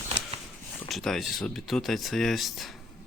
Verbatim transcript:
Poczytajcie sobie tutaj, co jest.